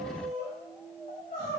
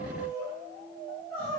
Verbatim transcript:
(no speech)